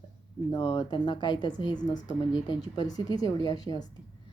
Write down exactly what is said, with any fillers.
न त्यांना काय त्याचं हेच नसतं म्हणजे त्यांची परिस्थितीच एवढी अशी असते.